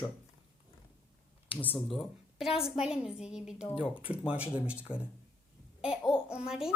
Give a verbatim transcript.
Şu. Nasıldı o? Birazcık bale müziği gibiydi o. Yok, Türk marşı demiştik hani. E o onlar değil